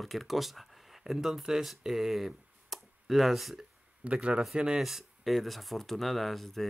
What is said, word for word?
cualquier cosa. Entonces, eh, las declaraciones eh, desafortunadas de